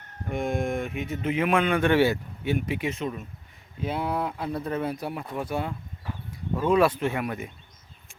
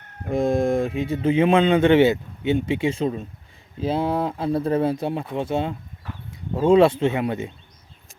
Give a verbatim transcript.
ही जी दुय्यम अन्नद्रव्य आहेत एन पी के सोडून, या अन्नद्रव्यांचा महत्त्वाचा रोल असतो ह्यामध्ये.